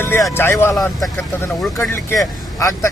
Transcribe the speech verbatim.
ಚಾಯ್ವಾಲ ಅಂತಕ್ಕಂಥದ್ದನ್ನು ಉಳ್ಕೊಳ್ಳಲಿಕ್ಕೆ ಆಗ್ತಕ್ಕ